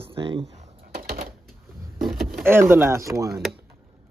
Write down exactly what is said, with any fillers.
thing. And the last one.